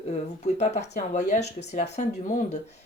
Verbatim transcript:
euh, vous ne pouvez pas partir en voyage, que c'est la fin du monde.